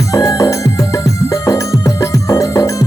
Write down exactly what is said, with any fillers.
(no speech)